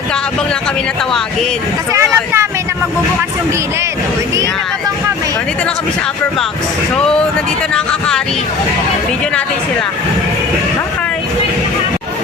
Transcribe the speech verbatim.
Kaabang lang kami na tawagin. Kasi so, alam namin na magbubukas yung gilid. Hindi nagabang kami. So, nandito na kami sa upper box. So, nandito na ang Akari. Video natin sila. Bye!